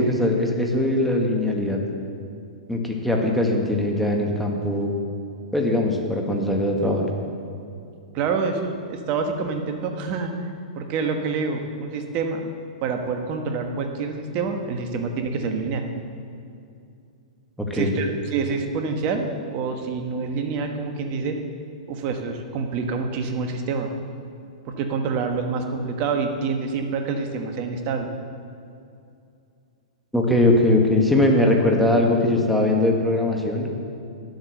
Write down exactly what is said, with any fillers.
Esa- es- Eso de la linealidad, ¿en ¿qué, qué aplicación tiene ya en el campo? Pues digamos, para cuando salgas a trabajar. Claro, eso está básicamente en todo, porque lo que le digo, un sistema, para poder controlar cualquier sistema, el sistema tiene que ser lineal. Ok, Si, usted- si es exponencial o si no es lineal, como quien dice, uf, eso es- complica muchísimo el sistema, porque controlarlo es más complicado y tiende siempre a que el sistema sea inestable. ok, ok, ok. Sí, me, me recuerda a algo que yo estaba viendo de programación